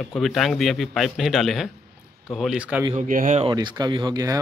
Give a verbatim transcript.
आपको अभी टांग दिया, अभी पाइप नहीं डाले हैं, तो होल इसका भी हो गया है और इसका भी हो गया है।